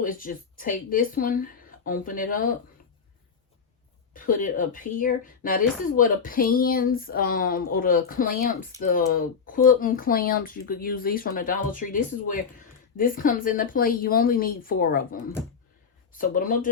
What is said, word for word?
is just take this one, open it up, put it up here. Now this is where the pins um or the clamps, the quilting clamps, you could use these from the Dollar Tree. This is where this comes into play. You only need four of them. So what I'm gonna do